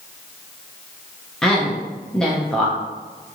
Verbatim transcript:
and nem fa.